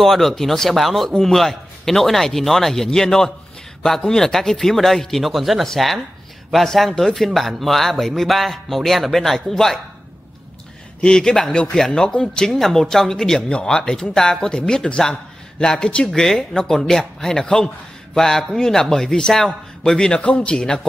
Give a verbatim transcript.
to được thì nó sẽ báo lỗi U mười. Cái lỗi này thì nó là hiển nhiên thôi. Và cũng như là các cái phím ở đây thì nó còn rất là sáng. Và sang tới phiên bản M A bảy mươi ba màu đen ở bên này cũng vậy. Thì cái bảng điều khiển nó cũng chính là một trong những cái điểm nhỏ để chúng ta có thể biết được rằng là cái chiếc ghế nó còn đẹp hay là không. Và cũng như là bởi vì sao? Bởi vì là không chỉ là